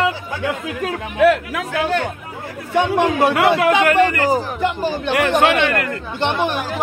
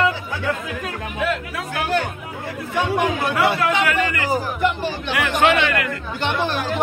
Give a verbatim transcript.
Le futur, eh, non quand même.